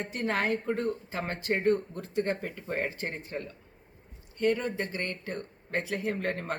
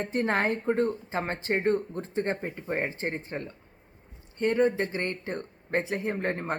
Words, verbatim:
ప్రతి నాయకుడు తమ చెడు గుర్తుగా పెట్టిపోయాడు చరిత్రలో. Herod the great బెత్లెహేంలోని